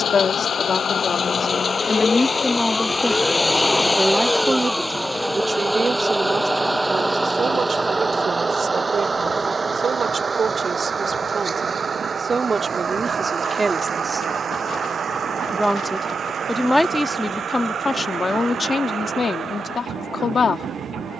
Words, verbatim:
boast about the galaxy, and beneath the marble crypts, the Lightful Liberty, which reveals to the lost travelers so much forgetfulness of grief, so much courteous hospitality, so much magnificent carelessness. Granted, but he might easily become the fashion by only changing his name into that of Colbert.